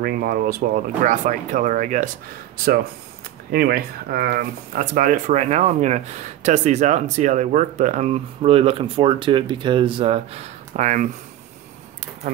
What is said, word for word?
ring model as well, the graphite color, I guess. So anyway, um, that's about it for right now. I'm gonna test these out and see how they work, but I'm really looking forward to it because uh, I'm